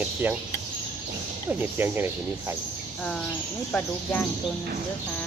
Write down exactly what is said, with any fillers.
เห็ดเสียงเห็ดเสียงจังได๋สิมีไข่เอ่อมีปลาดุกย่างตัวนึงเด้อค่ะ